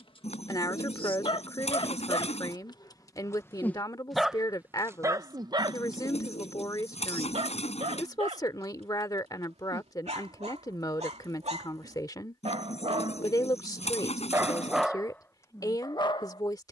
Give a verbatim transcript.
An Outer Pros recruited his hardy frame, and with the indomitable spirit of avarice, he resumed his laborious journey. This was certainly rather an abrupt and unconnected mode of commencing conversation. Bidet looked straight to those of the curate, and his voice